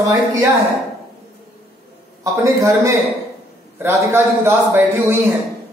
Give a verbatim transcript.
समाहित किया है। अपने घर में राधिका जी उदास बैठी हुई हैं।